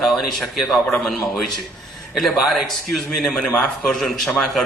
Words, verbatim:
થવાની શક્યતા આપણા મનમાં હોય છે. એટલે બાર એક્સક્યુઝ મી ને મને માફ કરજો, ક્ષમા કરજો.